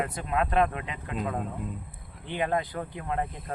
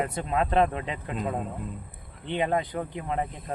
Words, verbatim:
ಕೆಲ್ಸಕ್ಕೆ ಮಾತ್ರ ದೊಡ್ಡ ಕಟ್ಕೊಳ್ಳೋರು. ಈಗೆಲ್ಲ ಶೋಕಿ ಮಾಡಕ್ಕೆ